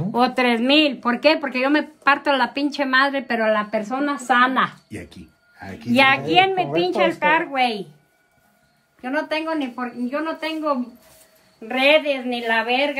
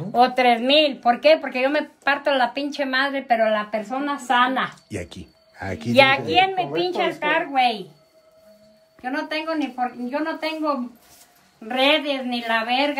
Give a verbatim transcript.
O tres mil. ¿Por qué? Porque yo me parto la pinche madre, pero la persona sana. Y aquí. aquí ¿Y a quién me pincha el car, güey? Yo no tengo ni por... Yo no tengo redes ni la verga.